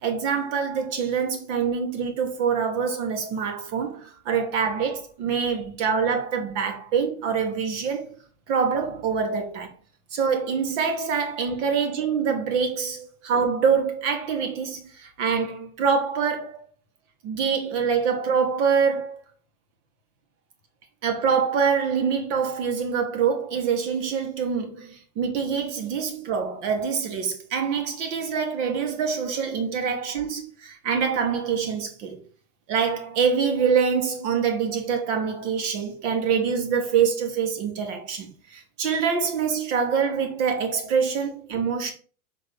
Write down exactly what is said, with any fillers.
Example, the children spending three to four hours on a smartphone or a tablet may develop the back pain or a vision problem over the time. So insights are encouraging the breaks, outdoor activities, and proper game like a proper a proper limit of using a probe is essential to m- mitigate this pro- uh, this risk. And next it is like reduce the social interactions and a communication skill. Like heavy reliance on the digital communication can reduce the face to face interaction. Children may struggle with the expression emotion